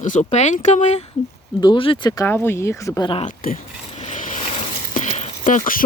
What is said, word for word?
з опеньками. Дуже цікаво їх збирати. Так що